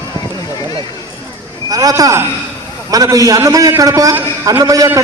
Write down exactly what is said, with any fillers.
తర్వాత మనకు ఈ అన్నమయ్య కడప అన్నమయ్య